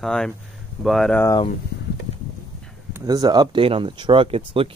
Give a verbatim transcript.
time. But um, this is an update on the truck. It's looking